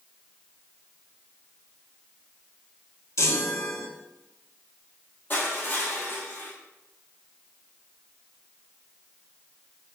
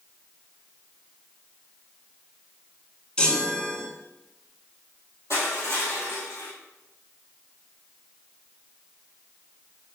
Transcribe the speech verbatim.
(no speech)